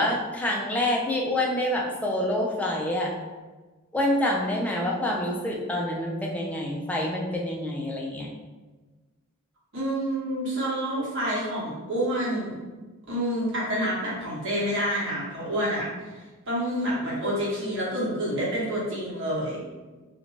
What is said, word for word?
ครั้งแรกที่อ้วนได้แบบโซโล่ไฟล์อ่ะอ้วนจำได้ไหมว่าความรู้สึกตอนนั้นมันเป็นยังไงไฟล์มันเป็นยังไงอะไรเงี้ยอืมโซโล่ไฟของอ้วนอืมอาจจะนับแบบของเจไม่ได้นะเพราะอ้วนอ่ะต้องแบบเหมือน โอ เจ ที แล้วกึ่งกึ่งได้เป็นตัวจริงเลย